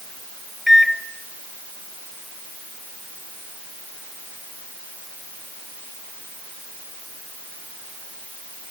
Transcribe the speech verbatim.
(no speech)